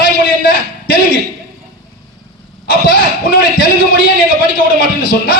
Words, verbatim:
தாய்மொழி என்ன? தெலுங்கு. அப்ப உன்னுடைய தெலுங்கு மொழியை நீங்க படிக்க விட மாட்டேன்னு சொன்னா